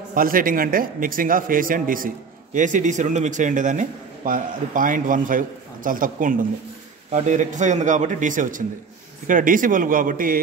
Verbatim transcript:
Pulsating అంటే mixing of AC and DC. AC DC రెండు mix అయ్యి ఉండేదాన్ని అది పాయింట్ వన్ ఫైవ్ చాలా తక్కువ ఉంటుంది. కాబట్టి రెక్టిఫై ఉంది కాబట్టి డీసీ వచ్చింది. ఇక్కడ డీసీ బల్బ్ కాబట్టి